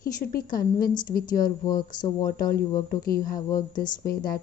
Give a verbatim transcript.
he should be convinced with your work. So what all you worked, okay, you have worked this way, that